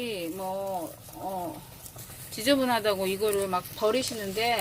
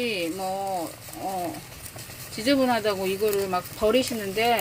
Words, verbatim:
뭐 어, 지저분하다고 이거를 막 버리시는데